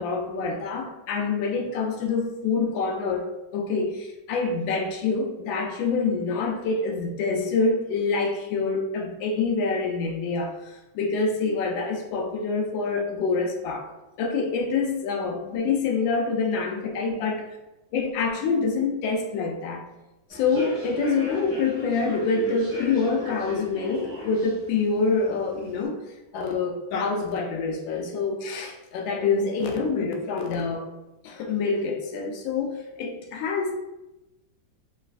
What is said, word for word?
talk about that. And when it comes to the food corner, okay, I bet you that you will not get a dessert like here uh, anywhere in India, because see what that is popular for Goras Park. Okay, it is uh, very similar to the naan khatai, but it actually doesn't taste like that. So it is, you know, prepared with the pure cow's milk, with the pure, uh, you know, uh, cow's butter as well. So uh, that is, you know, made from the milk itself. So it has